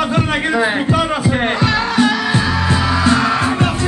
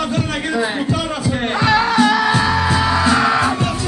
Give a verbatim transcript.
Hazırına gelip muhtar arasında.